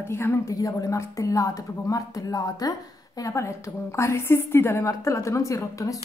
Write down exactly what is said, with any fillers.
praticamente gli davo le martellate, proprio martellate, e la palette comunque ha resistito alle martellate, non si è rotto nessuno.